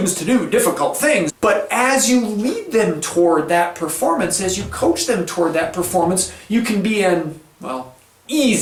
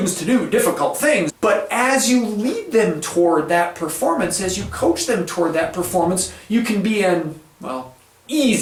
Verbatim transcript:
to do difficult things. But as you lead them toward that performance, as you coach them toward that performance, you can be an, well, easy